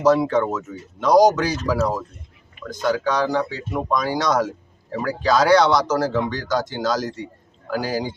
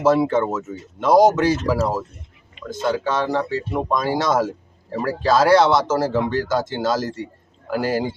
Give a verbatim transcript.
બંધ કરવો જોઈએ, નવો બ્રિજ બનાવવો જોઈએ, પણ સરકારના પેટનું પાણી ના હાલે. એમણે ક્યારે આ વાતોને ગંભીરતાથી ના લીધી અને એની